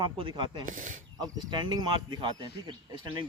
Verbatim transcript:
आपको दिखाते हैं। अब स्टैंडिंग मार्च दिखाते हैं, ठीक है। स्टैंडिंग